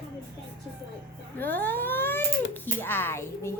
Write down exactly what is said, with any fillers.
เฮ้ยขี้อายนี่